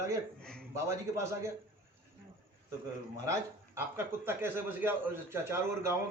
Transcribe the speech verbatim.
आ गया, बाबा जी के पास आ गया। तो महाराज आपका कुत्ता कैसे बच गया चारों ओर गाँव